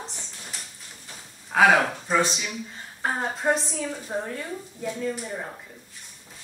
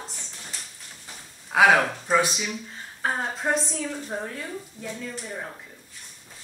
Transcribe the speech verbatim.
Ano, prosím. A prosím, vodu jednu minerálku.